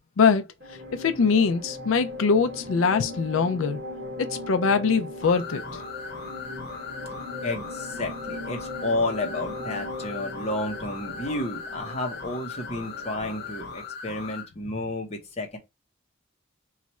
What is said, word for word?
But if it means my clothes last longer, it's probably worth it. Exactly. It's all about that uh, long term view. I have also been trying to experiment more with second